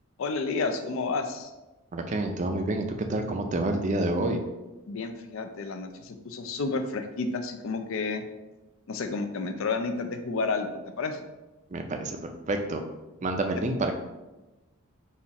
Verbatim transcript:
Hola Elías, ¿cómo vas? Hola Kevin, todo muy bien. ¿Y tú qué tal? ¿Cómo te va el día de hoy? Bien, fíjate, la noche se puso súper fresquita, así como que, no sé, como que me entró ganitas de jugar algo, ¿te parece? Me parece perfecto. Mándame el link para...